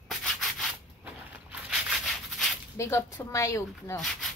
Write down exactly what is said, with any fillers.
Big up to Mayug now.